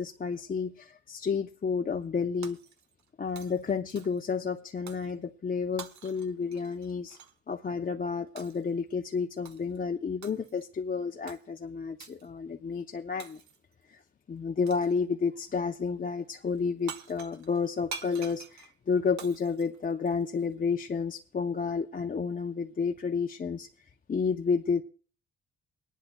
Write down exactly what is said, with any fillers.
the spicy street food of Delhi, and the crunchy dosas of Chennai, the flavorful biryanis of Hyderabad, or the delicate sweets of Bengal. Even the festivals act as a match, uh, like nature magnet. Diwali with its dazzling lights, Holi with uh, bursts of colors, Durga Puja with uh, grand celebrations, Pongal and Onam with their traditions, Eid with its